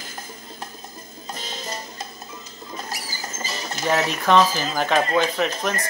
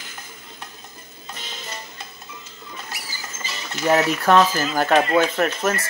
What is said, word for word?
You gotta be confident like our boy Fred Flintstone.